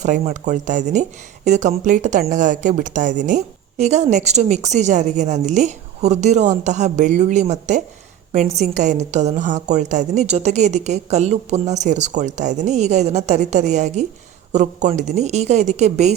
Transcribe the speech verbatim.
Fry ಮಾಡ್ಕೊಳ್ತಾ ಇದ್ದೀನಿ. ಇದು ಕಂಪ್ಲೀಟ್ ತಣ್ಣಗಾಗಕ್ಕೆ ಬಿಡ್ತಾ ಇದ್ದೀನಿ. ಈಗ ನೆಕ್ಸ್ಟ್ ಮಿಕ್ಸಿ ಜಾರಿಗೆ ನಾನಿಲ್ಲಿ ಹುರಿದಿರೋ ಅಂತಹ ಬೆಳ್ಳುಳ್ಳಿ ಮತ್ತು ಮೆಣಸಿನ್ಕಾಯಿ ಏನಿತ್ತು ಅದನ್ನು ಹಾಕ್ಕೊಳ್ತಾ ಇದ್ದೀನಿ. ಜೊತೆಗೆ ಇದಕ್ಕೆ ಕಲ್ಲುಪ್ಪನ್ನು ಸೇರಿಸ್ಕೊಳ್ತಾ ಇದ್ದೀನಿ. ಈಗ ಇದನ್ನು ತರಿ ತರಿಯಾಗಿ ರುಬ್ಕೊಂಡಿದ್ದೀನಿ. ಈಗ ಇದಕ್ಕೆ ಬೇಯಿಸಿ